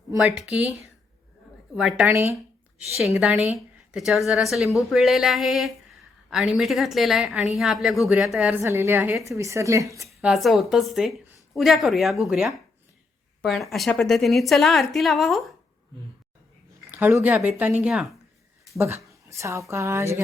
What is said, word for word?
मटकी, वाटाणे, शेंगदाणे, त्याच्यावर जरासं लिंबू पिळलेलं आहे आणि मीठ घातलेलं आहे. आणि ह्या आपल्या घुगऱ्या तयार झालेल्या आहेत. विसरले असं होतंच ते. उद्या करूया घुगऱ्या. पण अशा पद्धतीने चला आरती लावा. हो हळू घ्या, बेतानी घ्या. बघा सावकाश घ्या.